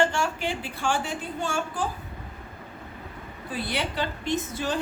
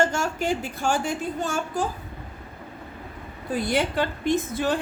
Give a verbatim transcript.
लगा के दिखा देती हूँ आपको। तो ये कट पीस जो